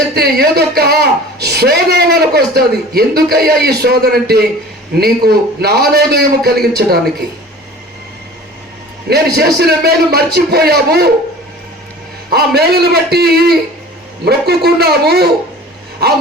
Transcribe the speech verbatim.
అయితే ఏదో ఒక శోధన మనకు వస్తుంది. ఎందుకయ్యా ఈ శోధన అంటే నీకు జ్ఞానోదయం కలిగించడానికి. నేను చేసిన మేలు మర్చిపోయావు, ఆ మేలును బట్టి మొక్కుకున్నావు,